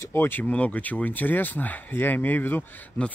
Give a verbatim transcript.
Очень много чего интересно. Я имею в виду